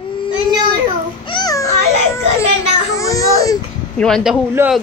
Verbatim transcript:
No, no. I like it na hulog. You want the hulog?